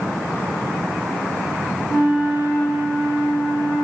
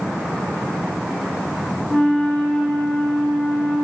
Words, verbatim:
(no speech)